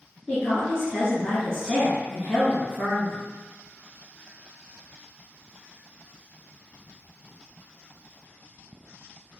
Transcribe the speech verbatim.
He caught his cousin by his tail and held him firmly.